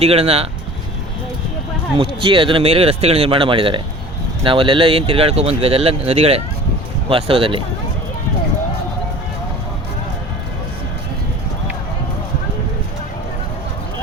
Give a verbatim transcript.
ನದಿಗಳನ್ನು ಮುಚ್ಚಿ ಅದರ ಮೇಲೆ ರಸ್ತೆಗಳು ನಿರ್ಮಾಣ ಮಾಡಿದ್ದಾರೆ. ನಾವಲ್ಲೆಲ್ಲ ಏನು ತಿರುಗಾಡ್ಕೊಂಡು ಬಂದ್ವಿ ಅದೆಲ್ಲ ನದಿಗಳೇ ವಾಸ್ತವದಲ್ಲಿ.